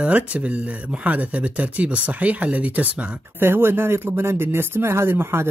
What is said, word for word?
رتب المحادثة بالترتيب الصحيح الذي تسمعه. فهو الآن يطلب من عند أن يستمع هذه المحادثة